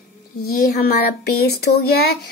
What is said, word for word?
ये हमारा पेस्ट हो गया है।